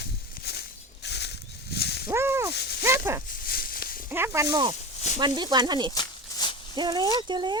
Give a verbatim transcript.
ว้าวแฮปอะแฮปวันโมวันบิ๊กวันท่านนี่เจอแล้วเจอแล้ว